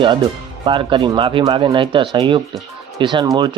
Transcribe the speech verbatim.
હદ પાર કરી માફી માગે, નહીંતર સંયુક્ત કિસાન મોરચો